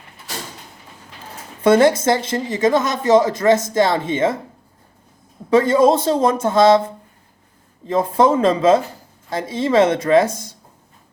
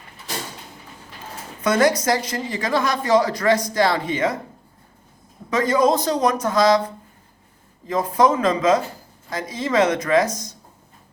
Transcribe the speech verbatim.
For the next section, you're going to have your address down here, but you also want to have your phone number and email address